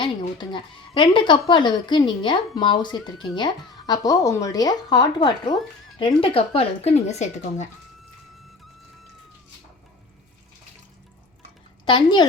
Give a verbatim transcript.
நீங்கள் ஊற்றுங்க. ரெண்டு கப்பு அளவுக்கு நீங்கள் மாவு சேர்த்துருக்கீங்க. அப்போது உங்களுடைய ஹாட் வாட்டரும் ரெண்டு கப்பு அளவுக்கு நீங்கள் சேர்த்துக்கோங்க. தண்ணி